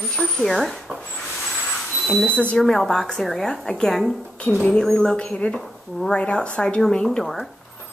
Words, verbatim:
Enter here, and this is your mailbox area. Again, conveniently located right outside your main door.